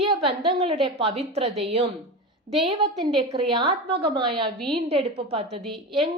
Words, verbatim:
ബന്ധങ്ങളുടെ പവിത്രതയും ദൈവത്തിന്റെ ക്രിയാത്മകമായ വീണ്ടെടുപ്പ് പദ്ധതി